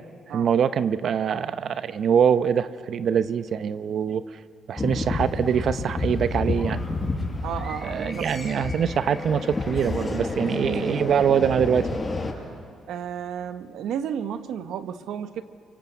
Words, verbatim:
الموضوع كان بيبقى يعني واو ايه ده، الفريق ده لذيذ يعني، و- وحسين الشحات قادر يفسح اي باك عليه يعني. اه اه آه، بالظبط. يعني حسين الشحات في ماتشات كبيره برضه، بس يعني ايه ايه بقى الوضع معاه دلوقتي؟ آم، نزل الماتش ان هو بص هو مشكلته